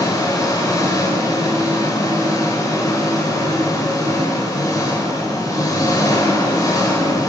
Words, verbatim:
(no speech)